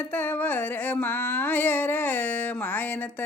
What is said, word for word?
मायर मायनत